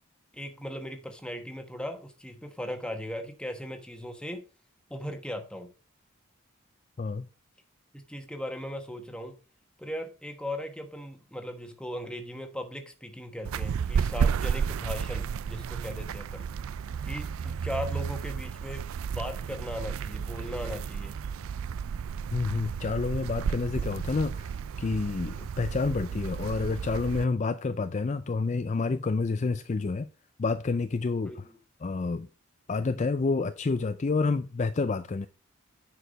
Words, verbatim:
एक मतलब मेरी पर्सनैलिटी में थोड़ा उस चीज़ पे फर्क आ जाएगा कि कैसे मैं चीज़ों से उभर के आता हूँ। हाँ। इस चीज़ के बारे में मैं सोच रहा हूँ। पर यार एक और है कि अपन मतलब जिसको अंग्रेजी में पब्लिक स्पीकिंग कहते हैं, कि सार्वजनिक भाषण जिसको कह देते हैं अपन, कि चार लोगों के बीच में बात करना आना चाहिए, बोलना आना चाहिए। हम्म, हम्म। चार लोगों में बात करने से क्या होता है ना कि पहचान बढ़ती है, और अगर चार लोगों में हम बात कर पाते हैं ना तो हमें हमारी कन्वर्जेशन स्किल जो है, बात करने की जो अ, आदत है वो अच्छी हो जाती है और हम बेहतर बात करने।